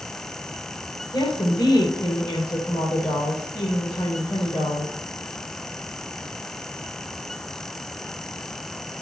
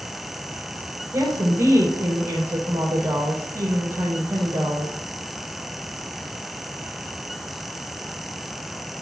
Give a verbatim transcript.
Yes, indeed, came the answer from all the dolls, even the tiny penny dolls.